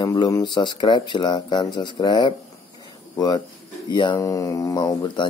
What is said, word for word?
Yang belum subscribe silahkan subscribe. Buat yang mau bertanya